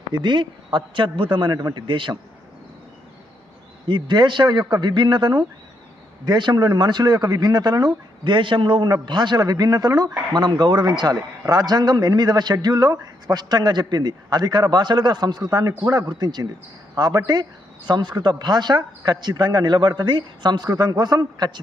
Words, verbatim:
ఇది అత్యద్భుతమైనటువంటి దేశం. ఈ దేశం యొక్క విభిన్నతను, దేశంలోని మనుషుల యొక్క విభిన్నతలను, దేశంలో ఉన్న భాషల విభిన్నతలను మనం గౌరవించాలి. రాజ్యాంగం ఎనిమిదవ షెడ్యూల్లో స్పష్టంగా చెప్పింది. అధికార భాషలుగా సంస్కృతాన్ని కూడా గుర్తించింది. కాబట్టి సంస్కృత భాష ఖచ్చితంగా నిలబడుతుంది. సంస్కృతం కోసం ఖచ్చితంగా